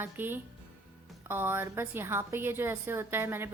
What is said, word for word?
आगे। और बस यहाँ पे ये जो ऐसे होता है, मैंने